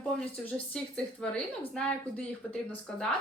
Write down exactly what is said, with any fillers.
повністю вже всіх цих тваринок, знає, куди їх потрібно складати.